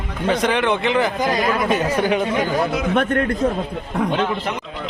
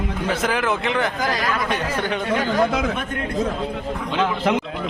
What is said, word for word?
ಹೆಸರು ಹೇಳ್ರಿ ವಕೀಲ್ರೆ ಹೆಸರು ಹೇಳಿದ್ರು